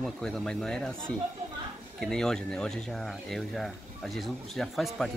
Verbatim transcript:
Uma coisa, mas não era assim, que nem hoje, né? Hoje já, eu já, a Jesus já faz parte